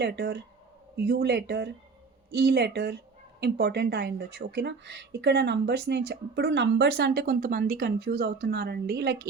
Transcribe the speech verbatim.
Letter, you letter, ఈ letter important అయి ఉండొచ్చు. ఓకేనా? ఇక్కడ నంబర్స్ నేను చె ఇప్పుడు నంబర్స్ అంటే కొంతమంది కన్‌ఫ్యూజ్ అవుతున్నారండి. లైక్